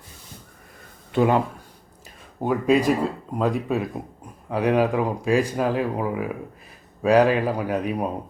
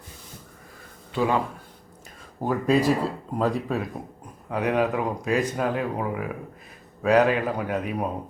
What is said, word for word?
துலாம், உங்கள் பேச்சுக்கு மதிப்பு இருக்கும். அதே நேரத்தில் உங்கள் பேச்சினாலே உங்களோட வேலையெல்லாம் கொஞ்சம் அதிகமாகும்.